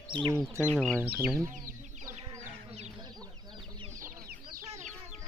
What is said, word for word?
Ini ceng ya kenen.